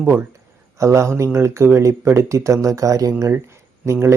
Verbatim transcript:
മ്പോൾ അള്ളാഹു നിങ്ങൾക്ക് വെളിപ്പെടുത്തി തന്ന കാര്യങ്ങൾ നിങ്ങളെ